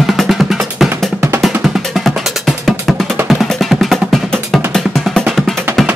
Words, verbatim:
(no speech)